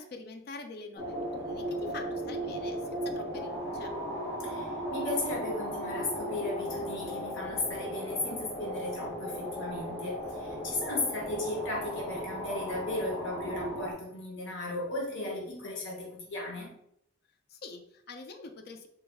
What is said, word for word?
Sperimentare delle nuove abitudini che ti fanno stare bene senza troppe rinunce. Mi piacerebbe continuare a scoprire abitudini che mi fanno stare bene senza spendere troppo effettivamente. Ci sono strategie pratiche per cambiare davvero il proprio rapporto con il denaro, oltre alle piccole scelte quotidiane? Sì, ad esempio potresti